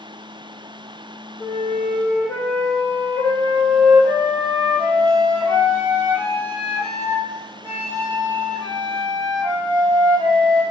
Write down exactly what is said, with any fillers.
(no speech)